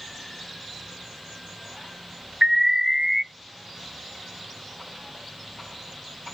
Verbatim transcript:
(no speech)